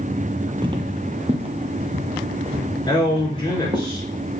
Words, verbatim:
Hello, Janice.